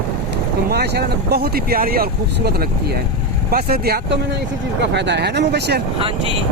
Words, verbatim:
तो माशाल्लाह बहुत ही प्यारी और खूबसूरत लगती है। बस देहातों में ना इसी चीज़ का फ़ायदा है ना मुबश्शिर? हाँ जी।